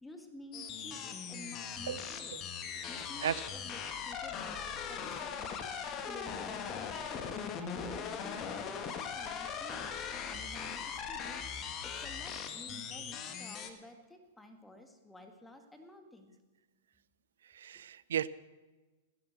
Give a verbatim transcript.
Use main cheese and marinate well. Use mixed or lubricated oil for frying, cooling oil for cooking, and garnish with salt. And when this is ready, it's a lush green valley surrounded by thick pine forests, wildflowers, and mountains. Yes,